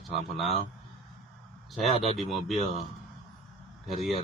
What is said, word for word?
Salam kenal. Saya ada di mobil Harrier